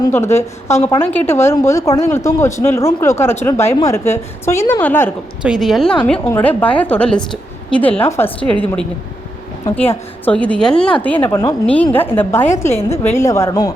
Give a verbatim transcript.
தோணுது, அவங்க பணம் கேட்டு வரும்போது குழந்தைங்களை தூங்க வச்சுணும், இல்லை ரூம்குள்ளே உட்கார வச்சுணும் பயமாக இருக்குது. ஸோ இந்த மாதிரிலாம் இருக்கும். ஸோ இது எல்லாமே உங்களுடைய பயத்தோட லிஸ்ட்டு. இதெல்லாம் ஃபஸ்ட்டு எழுதி முடிங்க. ஓகே. ஸோ இது எல்லாத்தையும் என்ன பண்ணணும், நீங்கள் இந்த பயத்துலேருந்து வெளியில் வரணும்